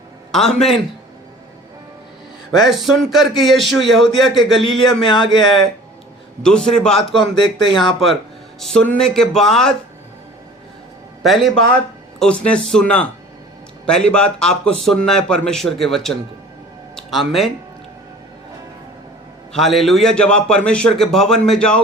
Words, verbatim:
आमीन। वह सुनकर कि यीशु यहूदिया के गलीलिया में आ गया है, दूसरी बात को हम देखते हैं यहां पर। सुनने के बाद, पहली बात उसने सुना, पहली बात आपको सुनना है परमेश्वर के वचन को। आमीन, हालेलुया। जब आप परमेश्वर के भवन में जाओ